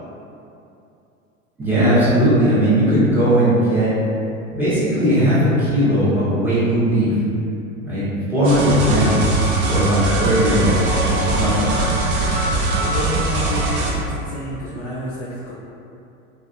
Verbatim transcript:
Yeah, absolutely. I mean, you could go and get basically half a kilo of Wagyu beef, right? four hundred grams for about thirty minutes. It's nothing. Yeah, it made a huge difference in because when I was like a